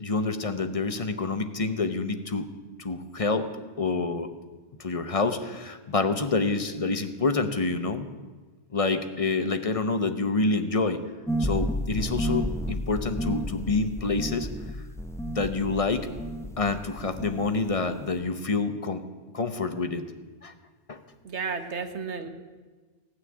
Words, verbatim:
you understand that there is an economic thing that you need to to help or to your house, but also that is that is important to you, know, like uh, like I don't know, that you really enjoy. So it is also important to to be in places that you like, and to have the money that that you feel com- comfort with it. Yeah, definitely.